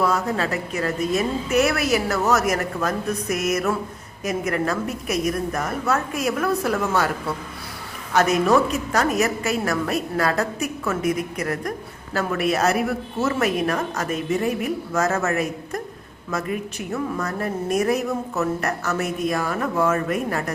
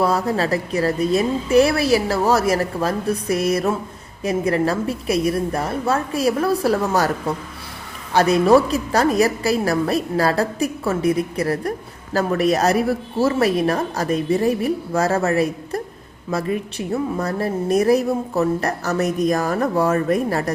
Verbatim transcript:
நடக்கிறது. என் தேவை என்னவோ அது எனக்கு வந்து சேரும் என்கிற நம்பிக்கை இருந்தால் வாழ்க்கை எவ்வளவு சுலபமாக இருக்கும். அதை நோக்கித்தான் இயற்கை நம்மை நடத்தி கொண்டிருக்கிறது. நம்முடைய அறிவு கூர்மையினால் அதை விரைவில் வரவழைத்து மகிழ்ச்சியும் மன நிறைவும் கொண்ட அமைதியான வாழ்வை நட